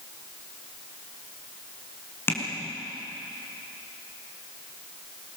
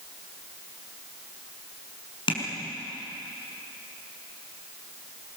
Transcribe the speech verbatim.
(no speech)